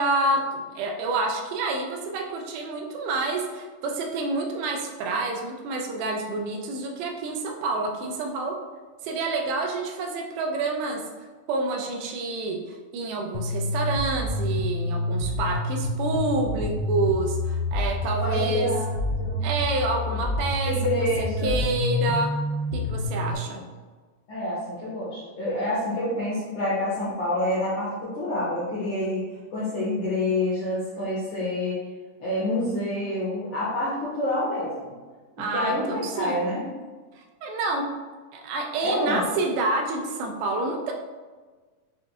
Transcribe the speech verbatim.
Exato. É, eu acho que aí você vai curtir muito mais. Você tem muito mais praias, muito mais lugares bonitos do que aqui em São Paulo. Aqui em São Paulo seria legal a gente fazer programas como a gente ir em alguns restaurantes, ir em alguns parques públicos, é, talvez é, alguma peça que você queira. O que que você acha? É assim que eu gosto. Eu- É assim que eu penso para ir para São Paulo, é na parte cultural. Eu queria ir conhecer igrejas, conhecer eh, museu, a parte cultural mesmo. Porque Ah, aí não então tem praia, sim. né? É, não, a- É e ou na não? cidade de São Paulo não tem